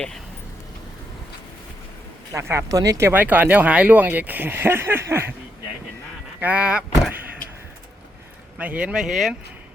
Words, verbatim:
นะครับตัวนี้เก็บไว้ก่อนเดี๋ยวหายร่วงอีกอย่าเห็นหน้านะครับไม่เห็นไม่เห็น